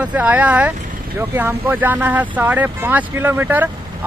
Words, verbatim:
से आया है, जो कि हमको जाना है साढ़े पाँच किलोमीटर